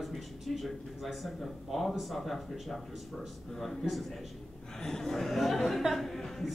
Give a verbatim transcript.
to be strategic because I sent them all the South Africa chapters first. They're like, this is edgy.